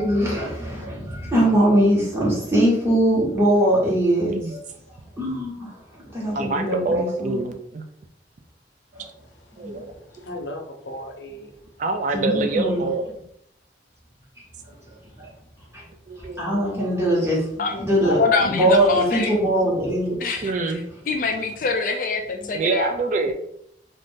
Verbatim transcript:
I want me some seafood boiled eggs. I think I like the boiled eggs. I love a boiled egg. I like the little. All I can do is just do the boiled seafood boiled egg. He make me cut it in half and take yeah, it out. Yeah, I do that.